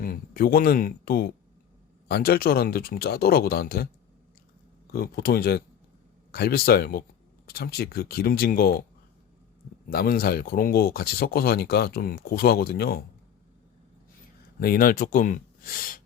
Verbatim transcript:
음, 요거는 또 안 짤 줄 알았는데 좀 짜더라고 나한테. 그 보통 이제 갈비살 뭐 참치 그 기름진 거 남은 살 그런 거 같이 섞어서 하니까 좀 고소하거든요. 근데 이날 조금